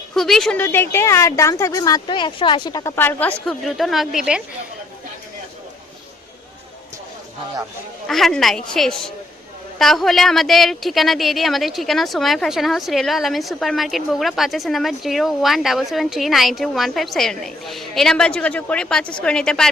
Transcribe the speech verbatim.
খুবই সুন্দর দেখতে, আর দাম থাকবে মাত্র একশো আশি টাকা পার গজ। খুব দ্রুত নক দিবেন। আর নাই, শেষ। তাহলে আমাদের ঠিকানা দিয়ে দিই। আমাদের ঠিকানা সোমায়া ফ্যাশন হাউস, রেলো আলামিন super market, Bogura. পারচেসের number zero one double seven three nine three one five seven nine. এই নাম্বার যোগাযোগ করে পারচেস করে নিতে পারবেন।